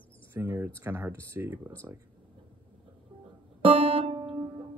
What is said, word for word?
finger. It's kind of hard to see, but it's like.